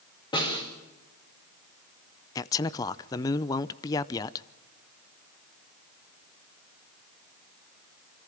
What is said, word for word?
At ten o'clock, the moon won't be up yet.